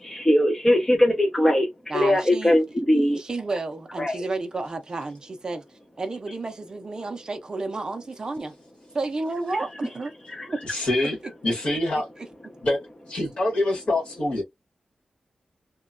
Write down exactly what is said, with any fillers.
She, she, she's going to be great. Nah, Clea she, is going to be She will, great. And she's already got her plan. She said, anybody messes with me, I'm straight calling my auntie Tanya. So you know what? See? You see how... that she don't even start school yet.